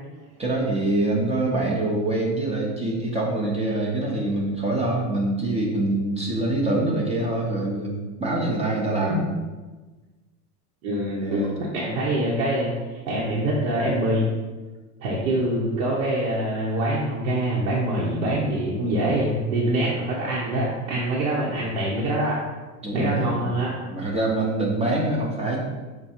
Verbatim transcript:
Cái đó thì anh có bạn rồi quen với lại chuyên thi công rồi này kia rồi, cái đó thì mình khỏi lo, mình chỉ việc mình xin lên ý tưởng rồi này kia thôi, rồi báo cho người ta người ta làm. Thì Em thấy ờ, cái em thì thích ờ, ép bê thiệt, chứ có cái ờ, quán cái bán mì bán gì cũng dễ, đi net mà có thể ăn đó, ăn mấy cái đó mình ăn tiệm mấy cái đó đó, mấy cái đó mà, ngon hơn á. mà thật ra mình định bán á, không phải